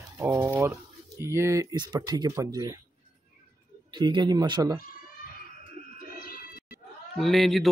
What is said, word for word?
और ये इस पट्टी के पंजे। ठीक है जी माशाल्लाह। लें जी